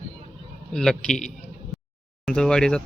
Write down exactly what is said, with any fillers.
lucky तांदूळवाडीचा